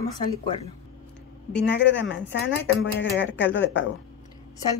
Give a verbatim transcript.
Vamos a licuarlo. Vinagre de manzana y también voy a agregar caldo de pavo. Sal